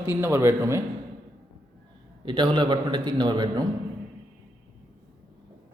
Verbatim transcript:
তিন নম্বর বেডরুমে, এটা হলো অ্যাপার্টমেন্টের তিন নম্বর বেডরুম।